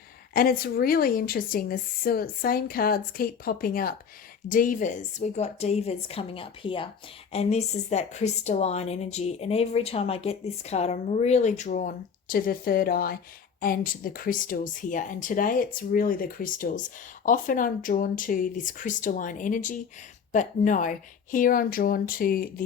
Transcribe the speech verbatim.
And it's really interesting. The same cards keep popping up. Divas. We've got divas coming up here. And this is that crystalline energy. And every time I get this card, I'm really drawn to the third eye and the crystals here. And today it's really the crystals. Often I'm drawn to this crystalline energy. But no, here I'm drawn to